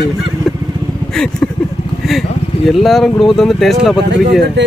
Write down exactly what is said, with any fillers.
எல்லாரும் குடும்பத்தை வந்து டேஸ்ட்ல பார்த்துட்டு இருக்கீங்க.